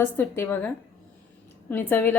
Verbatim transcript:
मस्त वाटते बघा आणि चवीला